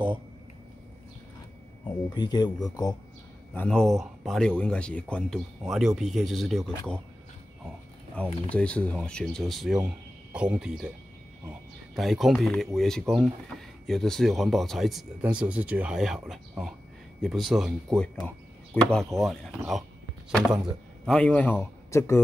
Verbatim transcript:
勾，五 P K 五个勾，然后八六应该是宽度，啊六 P K 就是六个勾，哦，然后我们这一次哦选择使用空皮的，哦，但是空皮有的是讲有的是有环保材质的，但是我是觉得还好了，哦，也不是说很贵哦，几百块啊，好，先放着，然后因为哈、哦、这个。